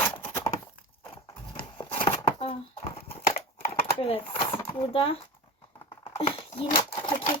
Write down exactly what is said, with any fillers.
Ah. Evet. Burada yeni paket